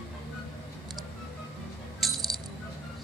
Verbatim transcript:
(no speech)